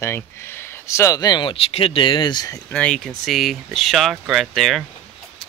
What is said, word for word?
thing. So then what you could do is, now you can see the shock right there.